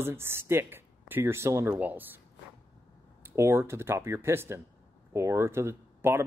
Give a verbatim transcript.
doesn't stick to your cylinder walls or to the top of your piston or to the bottom